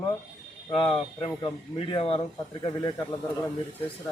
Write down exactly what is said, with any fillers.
ప్రముఖ మీడియా వారు పత్రికా విలేకరులందరూ కూడా మీరు చేసిన